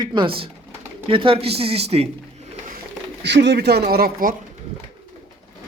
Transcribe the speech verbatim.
bitmez. Yeter ki siz isteyin. Şurada bir tane Arap var.